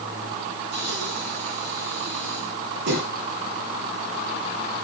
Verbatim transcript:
(no speech)